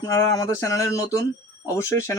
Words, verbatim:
আপনারা আমাদের চ্যানেলের নতুন অবশ্যই